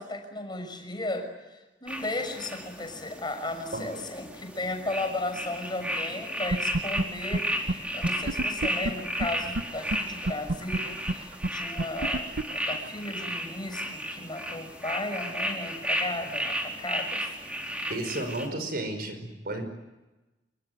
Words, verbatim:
tecnologia não deixa isso acontecer, a, a não ser assim, que tem a colaboração de alguém para esconder. Eu não sei se você lembra o caso daqui de Brasília, de uma, da filha de um ministro que matou o pai, a mãe, a empregada, na facada. Esse eu não estou ciente. Pode...